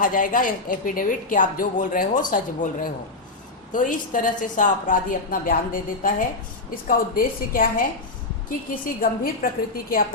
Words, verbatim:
आ जाएगा एफिडेविट कि आप जो बोल रहे हो सच बोल रहे हो। तो इस तरह से सह अपराधी अपना बयान दे देता है। इसका उद्देश्य क्या है कि किसी गंभीर प्रकृति के